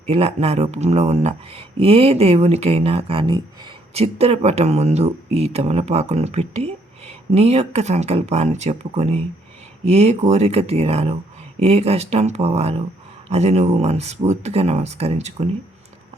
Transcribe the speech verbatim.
ఇలా నా రూపంలో ఉన్న ఏ దేవునికైనా కానీ చిత్రపటం ముందు ఈ తమలపాకులను పెట్టి నీ యొక్క సంకల్పాన్ని చెప్పుకొని ఏ కోరిక తీరాలో, ఏ కష్టం పోవాలో అది నువ్వు మనస్ఫూర్తిగా నమస్కరించుకుని